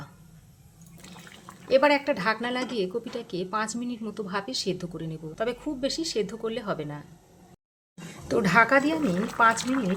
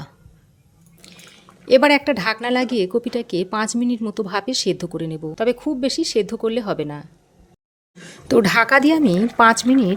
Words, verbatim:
এবার একটা ঢাকনা লাগিয়ে কপিটাকে পাঁচ মিনিট মতো ভাপে সেদ্ধ করে নেব, তবে খুব বেশি সেদ্ধ করলে হবে না। তো ঢাকা দিয়ে আমি পাঁচ মিনিট